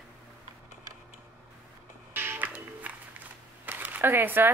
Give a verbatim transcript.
Okay, so I